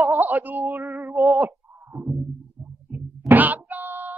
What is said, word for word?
들고